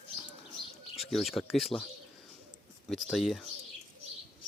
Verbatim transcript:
Шкірочка кисла, відстає.